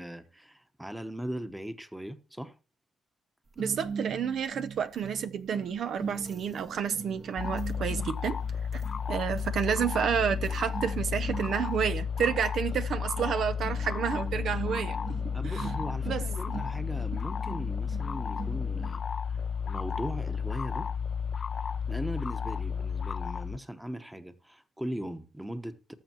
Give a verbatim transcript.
على المدى البعيد شوية، صح؟ بالظبط، لأنه هي خدت وقت مناسب جدا ليها، أربع سنين أو خمس سنين كمان، وقت كويس جدا. آه، فكان لازم بقى تتحط في مساحة إنها هواية، ترجع تاني تفهم أصلها بقى وتعرف حجمها وترجع هواية. أبو هو على فكرة بس بقول على حاجة، ممكن مثلا يكون موضوع الهواية ده، لأن أنا بالنسبة لي بالنسبة لي لما مثلا أعمل حاجة كل يوم لمدة